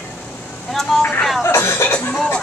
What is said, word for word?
And I'm all about more.